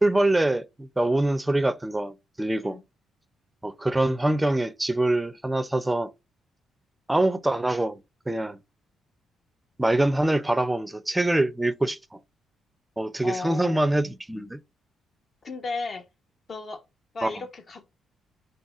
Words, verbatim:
풀벌레가 우는 소리 같은 거 들리고, 어, 그런 환경에 집을 하나 사서 아무것도 안 하고 그냥 맑은 하늘 바라보면서 책을 읽고 싶어. 어, 되게 어, 상상만 해도 좋은데? 근데 너가 어, 이렇게